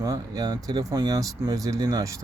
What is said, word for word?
Yani telefon yansıtma özelliğini açtım.